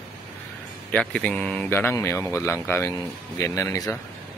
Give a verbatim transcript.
ටිකක් ඉතින් ගණන් මේවා මොකද ලංකාවෙන් ගෙන්නන නිසා